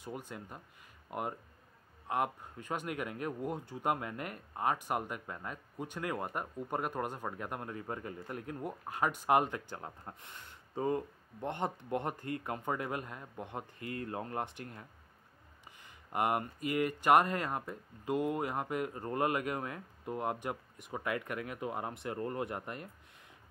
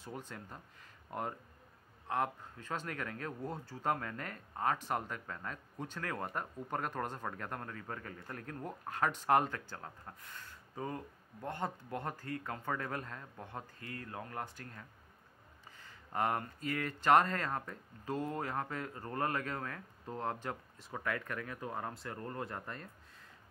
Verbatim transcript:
Soul same था। और आप विश्वास नहीं करेंगे, वो जूता मैंने आठ साल तक पहना है, कुछ नहीं हुआ था। ऊपर का थोड़ा सा फट गया था, मैंने रिपेयर कर लिया था, लेकिन वो आठ साल तक चला था। तो बहुत बहुत ही कंफर्टेबल है, बहुत ही लॉन्ग लास्टिंग है। आ, ये चार है यहाँ पे, दो यहाँ पे रोलर लगे हुए हैं, तो आप जब इसको टाइट करेंगे तो आराम से रोल हो जाता है ये।